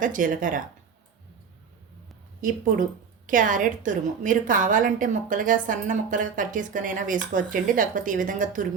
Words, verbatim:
జీలకర్ర. ఇప్పుడు క్యారెట్ తురుము. మీరు కావాలంటే ముక్కలుగా సన్న ముక్కలుగా కట్ చేసుకొని అయినా వేసుకోవచ్చండి, లేకపోతే ఈ విధంగా తురుము